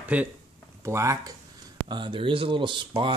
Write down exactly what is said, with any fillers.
pit black. Uh, there is a little spot